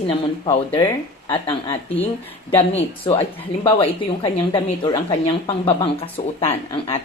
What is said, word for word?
cinnamon powder at ang ating damit. So, ay, halimbawa, ito yung kanyang damit or ang kanyang pangbabang kasuotan, ang ating